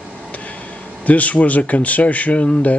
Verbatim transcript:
This was a concession that